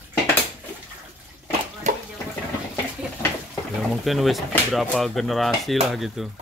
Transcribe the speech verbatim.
Ya mungkin wis berapa generasi lah gitu.